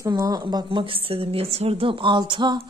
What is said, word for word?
Buna bakmak istedim. Yatırdım alta.